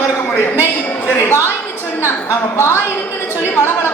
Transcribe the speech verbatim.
முடியும். மெய். சரி. வாய்னு சொன்னா வாய் இருக்குன்னு சொல்லி வளவள